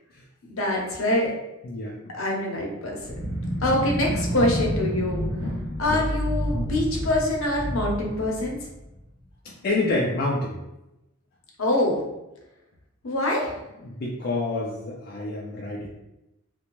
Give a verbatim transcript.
That's why Yeah. I'm the night person. Okay, next question to you. Are you beach person or mountain persons? Anytime, mountain. Oh, why? Because I am riding.